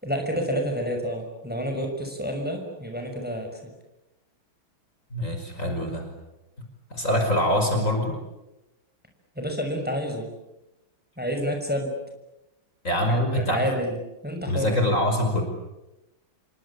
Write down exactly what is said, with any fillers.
لا كده تلاتة تلاتة. اه لو انا جاوبت السؤال ده يبقى انا كده كسبت. ماشي، حلو ده. أسألك في العواصم برضو. يا باشا اللي انت عايزه، عايز نكسب، يا عم عايز انت نتعادل، انت مذاكر حر. العواصم كله.